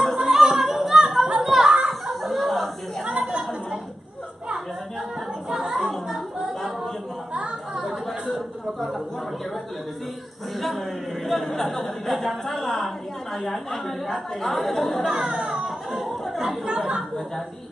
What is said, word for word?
Jangan salah, itu ayahnya yang dikatain.